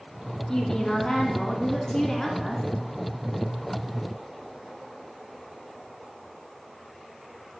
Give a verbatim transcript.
You being our landlord, we look to you to help us.